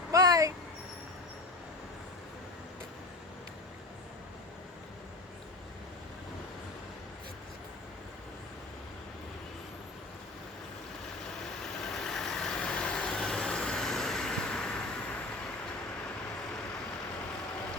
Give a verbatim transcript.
Bye.